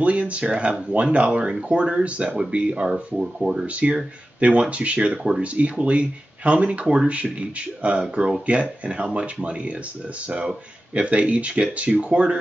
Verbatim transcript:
Julie and Sarah have one dollar in quarters. That would be our four quarters here. They want to share the quarters equally. How many quarters should each uh, girl get, and how much money is this? So if they each get two quarters,